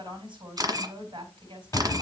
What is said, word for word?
on his horse and rode back to Gascony.